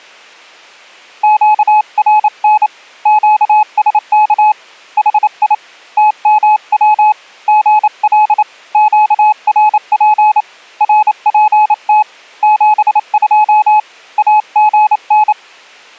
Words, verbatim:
(no speech)